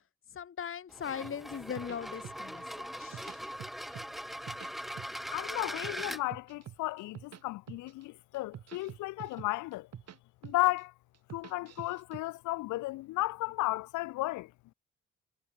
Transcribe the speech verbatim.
Sometimes silence is the loudest noise. And the way he meditates for ages completely still feels like a reminder that true control feels from within, not from the outside world.